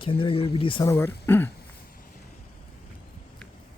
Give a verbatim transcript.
Kendine göre bir lisanı var.